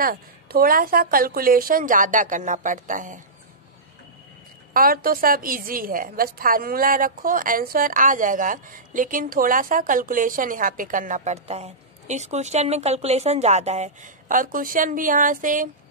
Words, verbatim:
थोड़ा सा कैलकुलेशन ज्यादा करना पड़ता है, और तो सब इजी है, बस फार्मूला रखो आंसर आ जाएगा, लेकिन थोड़ा सा कैलकुलेशन यहाँ पे करना पड़ता है। इस क्वेश्चन में कैलकुलेशन ज्यादा है, और क्वेश्चन भी यहाँ से